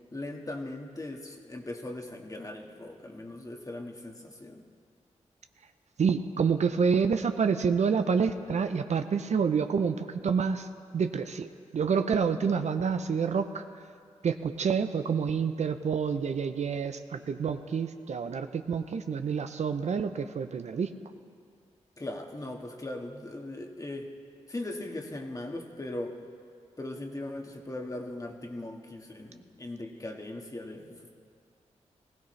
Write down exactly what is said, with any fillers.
lentamente es- empezó a desangrar el rock, al menos esa era mi sensación. Sí, como que fue desapareciendo de la palestra y aparte se volvió como un poquito más depresivo. Yo creo que las últimas bandas así de rock que escuché fue como Interpol, Yeah Yeah Yes, Arctic Monkeys, que ahora Arctic Monkeys no es ni la sombra de lo que fue el primer disco. Claro, no, pues claro, de- de- eh, sin decir que sean malos, pero, pero definitivamente se puede hablar de un Arctic Monkeys en, en decadencia de,